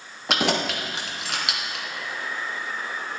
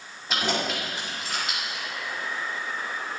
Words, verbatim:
(no speech)